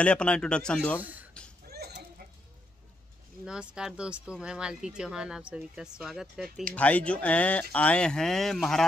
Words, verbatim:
पहले अपना इंट्रोडक्शन दो अब। नमस्कार दोस्तों, मैं मालती चौहान आप सभी का स्वागत करती हूँ। भाई जो आए हैं महाराष्ट्र